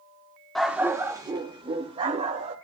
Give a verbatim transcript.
(no speech)